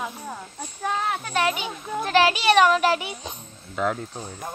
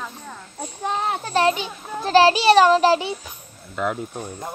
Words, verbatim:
अच्छा अच्छा डैडी अच्छा डैडी है दाना डैडी डैडी तो है।